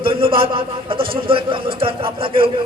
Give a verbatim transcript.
ধন্যবাদ। এত সুন্দর একটা অনুষ্ঠান আপনাকেও